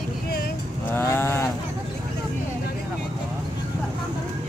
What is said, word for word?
Ah.